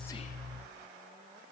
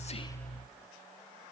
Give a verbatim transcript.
See.